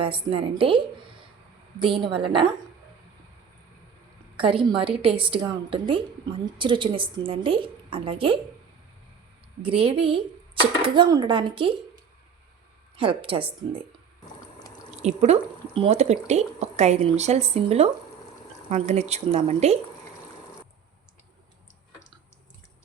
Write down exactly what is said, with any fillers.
వేస్తున్నానండి. దీని వలన కర్రీ మరీ టేస్ట్గా ఉంటుంది, మంచి రుచినిస్తుందండి. అలాగే గ్రేవీ చిక్కగా ఉండడానికి హెల్ప్ చేస్తుంది. ఇప్పుడు మూత పెట్టి ఒక ఐదు నిమిషాలు సిమ్లో మగ్గనిచ్చుకుందామండి.